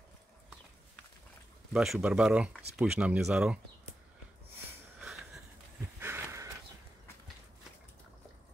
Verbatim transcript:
Basiu, Barbaro, spójrz na mnie, Zaro.